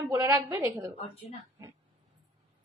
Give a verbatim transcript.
বলে রাখবে, রেখে দেবো।